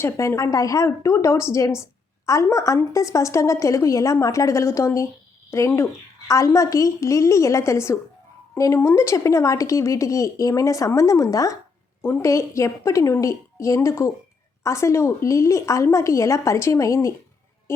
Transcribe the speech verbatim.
చెప్పాను. And I have two doubts James. Alma అంత స్పష్టంగా తెలుగు ఎలా మాట్లాడగలుగుతోంది? రెండు, అల్మాకి లిల్లీ ఎలా తెలుసు? నేను ముందు చెప్పిన వాటికి వీటికి ఏమైనా సంబంధం ఉందా? ఉంటే ఎప్పటి నుండి, ఎందుకు? అసలు లిల్లీ అల్మాకి ఎలా పరిచయం అయింది?